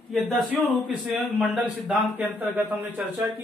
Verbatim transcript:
ये दसियों रूप इस मंडल सिद्धांत के अंतर्गत हमने चर्चा की।